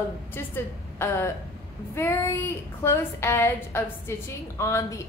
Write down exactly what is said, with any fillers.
Just a, a very close edge of stitching on the